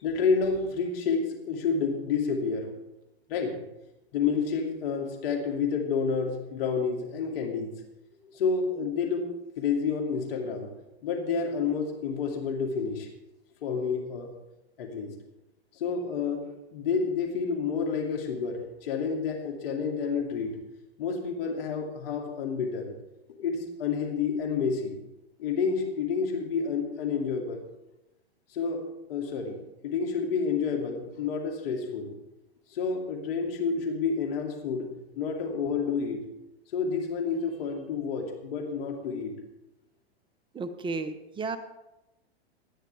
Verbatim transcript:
The trend of freak shakes should disappear, right? The milkshakes uh, stacked with donuts, brownies, and candies. So they look crazy on Instagram, but they are almost impossible to finish for me, uh, at least. So uh, they, they feel more like a sugar challenge than, challenge than a treat. Most people have half unbeaten. It's unhealthy and messy. Eating, eating should be un, unenjoyable. So, uh, sorry, eating should be enjoyable, not a stressful. So, a trend should, should be enhanced food, not a overdo it. So, this one is a fun to watch, but not to eat. Okay. Yeah.